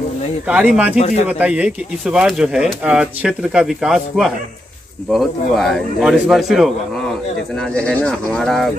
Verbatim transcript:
कारी माझी जी बताइए कि इस बार जो है क्षेत्र का विकास हुआ है? बहुत हुआ है और इस बार फिर होगा। हाँ, जितना जो है ना हमारा